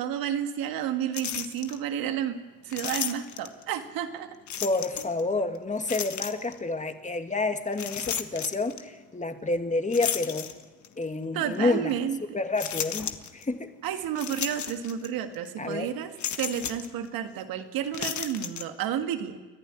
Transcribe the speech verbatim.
todo Valenciaga dos mil veinticinco para ir a las ciudades más top. Por favor, no sé de marcas, pero ya estando en esa situación, la aprendería, pero en una, súper rápido, ¿no? Ay, se me ocurrió otro, se me ocurrió otro. Si a pudieras ver. teletransportarte a cualquier lugar del mundo, ¿a dónde irías?